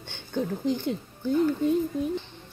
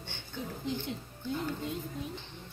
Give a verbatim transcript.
Good week, good week, good week.